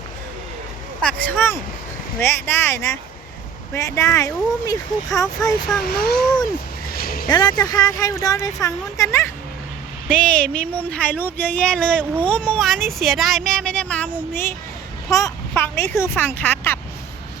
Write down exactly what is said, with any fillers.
ปากช่องแวะได้นะแวะได้อู้มีภูเขาไฟฝั่งนู้นเดี๋ยวเราจะพาไทยอุดรไปฝั่งนู้นกันนะนี่มีมุมถ่ายรูปเยอะแยะเลยโอ้โหเมื่อวานนี่เสียดายแม่ไม่ได้มามุมนี้เพราะฝั่งนี้คือฝั่งขากลับ